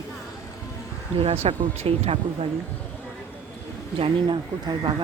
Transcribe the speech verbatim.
জোড়াসাঁকোর সেই ঠাকুর বাড়ি, জানি না কোথায় বাগান।